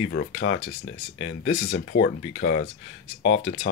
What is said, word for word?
of consciousness. And this is important because it's oftentimes